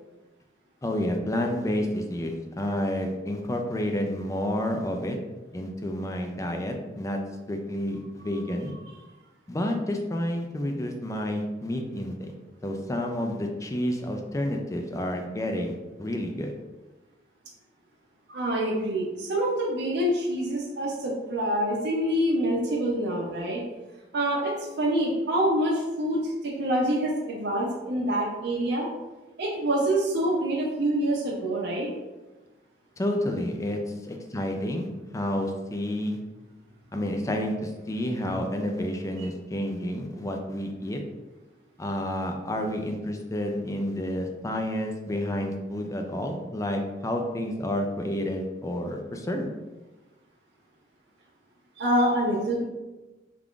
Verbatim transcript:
Oh yeah, plant-based is huge. I've incorporated more of it into my diet, not strictly vegan, but just trying to reduce my meat intake. So some of the cheese alternatives are getting really good. Ah, I agree. Some of the vegan cheeses are surprisingly meltable now, right? Uh, it's funny how much food technology has advanced in that area. It wasn't so great a few years ago, right? Totally, it's exciting how see I mean exciting to see how innovation is changing what we eat. Uh, are we interested in the science behind food at all? Like how things are created or preserved? Uh, a little